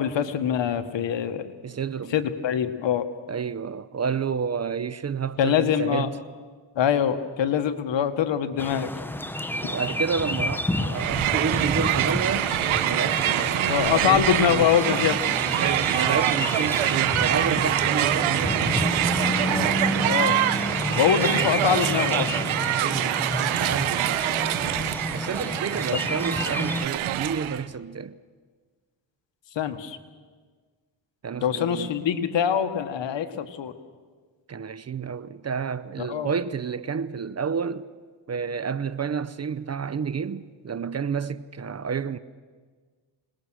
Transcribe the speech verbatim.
الفاس في دماغ في في صدره. صدره تقريبا اه. ايوه، وقال له you should have كان tried this لازم ahead. اه ايوه كان لازم تضرب تضرب الدماغ. بعد كده لما راح سعيد يجيب الدنيا قطع له دماغه اهو كده. وهو ده قطع له دماغه. بس انا بفتكر الافلام دي بتعمل مين يقدر يكسب التاني؟ ثانوس. لو ثانوس في البيك بتاعه كان هيكسب ثور. كان غشيم قوي. انت الفايت اللي كان في الاول قبل الفاينل سين بتاع اند جيم لما كان ماسك ايرون